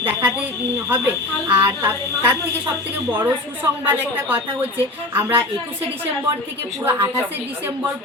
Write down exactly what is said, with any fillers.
দেখাতে হবে। আর তার থেকে সব থেকে বড় সুসংবাদ একটা কথা হচ্ছে, আমরা একুশে ডিসেম্বর থেকে পুরো আঠাশে ডিসেম্বর